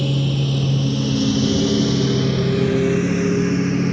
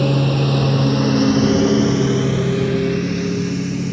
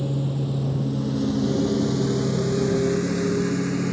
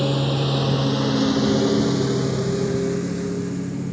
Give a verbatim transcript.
(no speech)